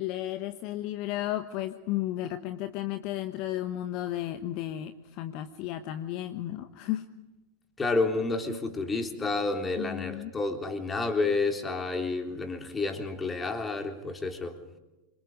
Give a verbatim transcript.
Leer ese libro, pues mm, de repente te mete dentro de un mundo de, de fantasía también, ¿no? Claro, un mundo así futurista, donde la ener- Mm. todo- hay naves, hay la energía es nuclear, pues eso.